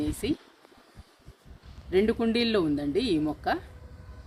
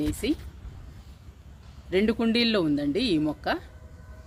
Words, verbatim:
వేసి రెండు కుండీల్లో ఉందండి ఈ మొక్క.